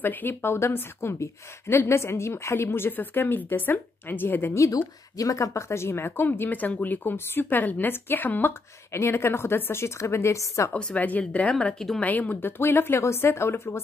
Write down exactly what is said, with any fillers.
الحليب باودر نصحكم به. هنا البنات عندي حليب مجفف كامل الدسم، عندي هذا نيدو ديما كنبارطاجيه معكم، ديما تنقول لكم سوبر البنات كيحمق. يعني انا كناخذ هذا الساشي تقريبا داير ستة او سبعة ديال الدراهم، راه كيدوم معايا مده طويله في لي غوسيت اولا في